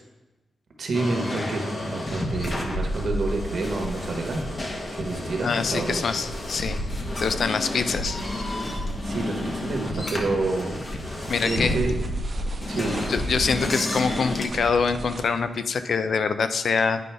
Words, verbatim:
Sì, mi nascondo el doble crema o mozzarella que me estira. Ah, sí, que es más, sí, te gustan las pizzas. Sí, las pizzas me gustan, pero... Mira que... que sí. yo, yo siento que es como complicado encontrar una pizza que de verdad sea